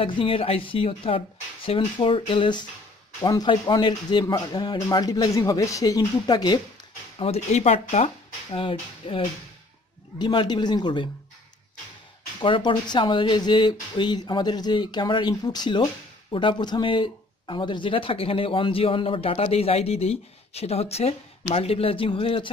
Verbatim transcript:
প্লাগজিং এর আইসি অর্থাৎ seven four L S one five one এর যে মাল্টিপ্লেক্সিং হবে সেই ইনপুটটাকে আমাদের এই পার্টটা ডিমাল্টিপ্লেক্সিং করবে। করার পর হচ্ছে আমাদের যে ওই আমাদের যে ক্যামেরার ইনপুট ছিল ওটা প্রথমে আমাদের যেটা থাকে এখানে ওয়ান জি ওয়ান আমরা ডাটা দিই যাই দিয়ে দিই সেটা হচ্ছে মাল্টিপ্লেক্সিং হয়ে যাচ্ছে